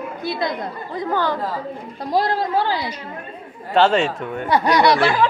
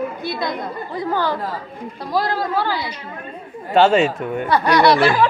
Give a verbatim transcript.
কি তাজা ওই মো তো ময়ূর আমার মরা আছে তাজাই তো কি বলে